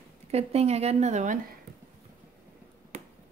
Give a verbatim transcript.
Good thing I got another one.